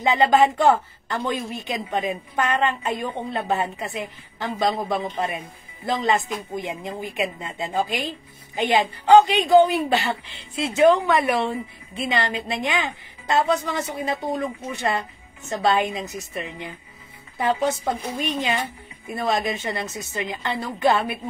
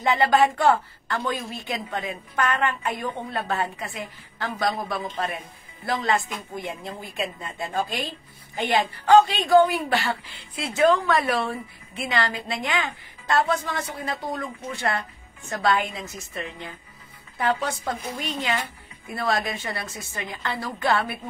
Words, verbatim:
Lalabahan ko, amoy weekend pa rin. Parang ayokong labahan kasi ang bango-bango pa rin. Long lasting po yan, yung weekend natin, okay? Ayan. Okay, going back. Si Joe Malone, ginamit na niya. Tapos mga suki, natulog po siya sa bahay ng sister niya. Tapos pag uwi niya, tinawagan siya ng sister niya, anong gamit mo?